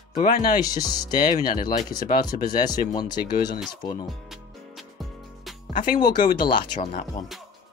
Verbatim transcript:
But right now he's just staring at it like it's about to possess him once it goes on his funnel. I think we'll go with the latter on that one.